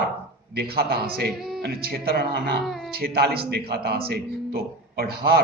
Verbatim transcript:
દેખાતા હશે અને છેતરાણાના છેતાલીસ દેખાતા હશે તો અઢાર